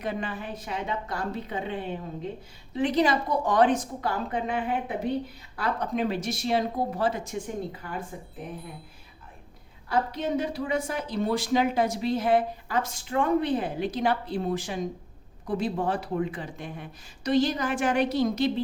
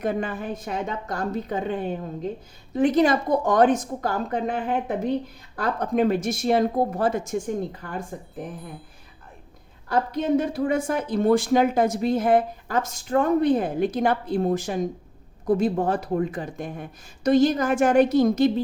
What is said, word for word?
करना है, शायद आप काम भी कर रहे होंगे, लेकिन आपको और इसको काम करना है, तभी आप अपने मैजिशियन को बहुत अच्छे से निखार सकते हैं। आपके अंदर थोड़ा सा इमोशनल टच भी है, आप स्ट्रॉन्ग भी है, लेकिन आप इमोशन को भी बहुत होल्ड करते हैं। तो ये कहा जा रहा है कि इनके बीच